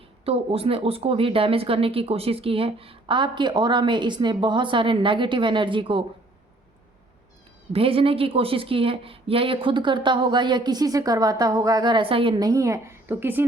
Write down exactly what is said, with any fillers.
तो उसने उसको भी डैमेज करने की कोशिश की है। आपके ऑरा में इसने बहुत सारे नेगेटिव एनर्जी को भेजने की कोशिश की है, या ये खुद करता होगा या किसी से करवाता होगा। अगर ऐसा ये नहीं है तो किसी